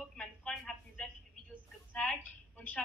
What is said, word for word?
Meine Freundin hat mir sehr viele Videos gezeigt und ich habe